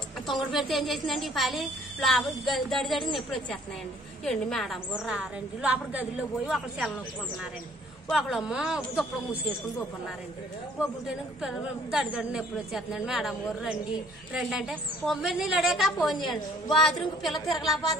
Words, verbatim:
తొంగడు పెడితే ఏం చేసిందండి ఈ పాలి లోపల దడి దడి నొప్పులు వచ్చేస్తున్నాయండి. ఏండి మేడం కూడా రారండి. లోపల గదిలో పోయి ఒకళ్ళు సెల నొప్పుకుంటున్నారండి. ఒకళ్ళమ్మో దుప్పలు మూసుకేసుకుని దొప్పున్నారండి. దొప్పుంటేనే పిల్లలు దడి దడి నొప్పులు వచ్చేస్తున్నాయండి. మేడం గారు రండి రండి అంటే పొమ్మిది నీళ్ళు అడాక ఫోన్ చేయండి. బాత్రూమ్కి పిల్ల తిరగలేకపోతే